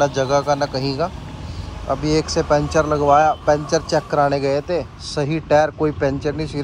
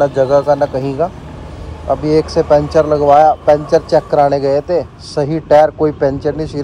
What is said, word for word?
जगह का ना कहीं का। अभी एक से पंचर लगवाया, पंचर चेक कराने गए थे, सही टायर कोई पंचर नहीं,